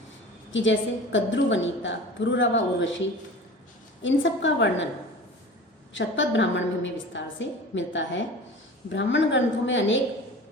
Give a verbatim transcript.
कि जैसे कद्रू वनिता, पुरुरवा उर्वशी, इन सब का वर्णन शतपथ ब्राह्मण में हमें विस्तार से मिलता है। ब्राह्मण ग्रंथों में अनेक